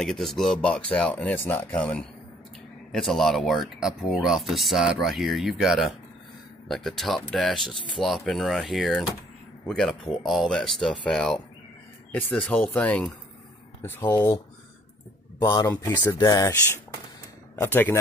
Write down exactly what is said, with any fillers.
I get this glove box out and it's not coming. It's a lot of work. I pulled off this side right here. You've got a, like the top dash is flopping right here, and we got to pull all that stuff out. It's this whole thing, this whole bottom piece of dash. I've taken that